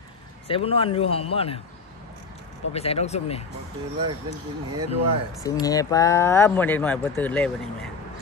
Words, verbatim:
เสียบุญนอนอยู่ห้องบ่เนี่ยพอไปใส่ดอกซุ่มนี่ตื่นเลยเป็นสิงเฮด้วยสิงเฮป้าหมดเด็กหน่อยพอตื่นเลยวันนี้แม่